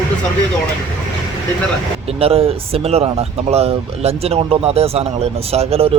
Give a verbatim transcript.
Dinner similar ആണ്. നമ്മൾ ലഞ്ചിന് കൊണ്ടുവന്ന അതേ സാധനങ്ങൾ തന്നെ. ശകലൊരു